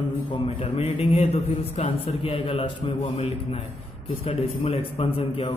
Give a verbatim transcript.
Form में terminating है तो फिर उसका आंसर क्या आएगा लास्ट में वो हमें लिखना है कि उसका डेसिमल एक्सपेंशन क्या होगा।